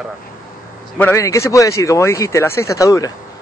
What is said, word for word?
Bueno, bien, ¿y qué se puede decir? Como dijiste, la cesta está dura.